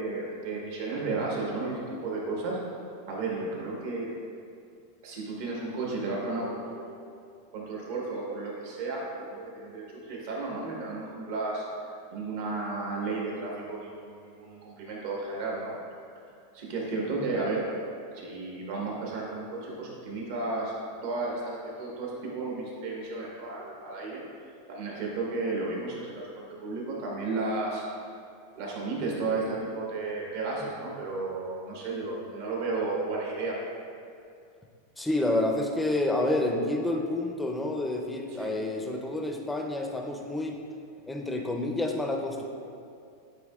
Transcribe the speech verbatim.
de emisiones de gases, ¿no? Y ese tipo de cosas. A ver, yo creo que si tú tienes un coche y te vas a una moto, con tu esfuerzo o con lo que sea, debes utilizarlo, ¿no? Mientras no cumplas ninguna ley de tráfico ni ningún cumplimiento general, ¿no? Sí que es cierto que, a ver, si vamos a pasar con un coche, pues optimizas todas estas, todo, todo este tipo de emisiones, ¿no? al, al aire. También es cierto que lo vimos en el transporte público, también las, las omites, todo este tipo de, de gases, ¿no? Pero, no sé, yo no lo veo buena idea. Sí, la verdad es que, a ver, entiendo el punto, ¿no? De decir, eh, sobre todo en España estamos muy, entre comillas, mal acostumbrados.